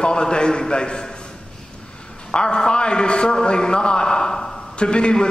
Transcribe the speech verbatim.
on a daily basis. Our fight is certainly not to be with